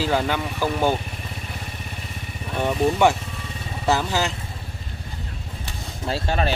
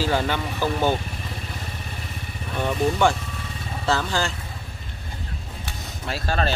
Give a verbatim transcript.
là năm không một bốn bảy tám hai. Máy khá là đẹp.